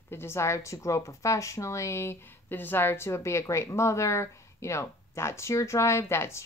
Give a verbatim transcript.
the desire to grow professionally, the desire to be a great mother. You know, that's your drive. That's